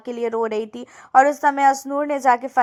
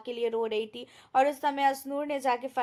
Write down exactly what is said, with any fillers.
के लिए रो रही थी और उस समय असनूर ने जाके